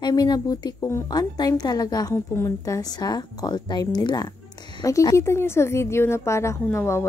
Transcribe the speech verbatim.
ay minabuti kong on time talaga akong pumunta sa call time nila. Makikita niyo sa video na para akong nawawala